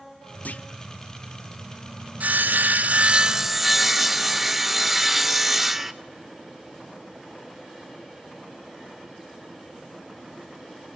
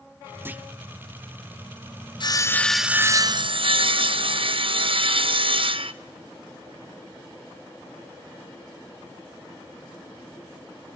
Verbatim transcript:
(no speech)